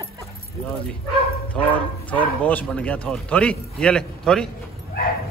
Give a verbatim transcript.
लो जी थोर थोर boss बन गया थोर थोरी ये ले थोरी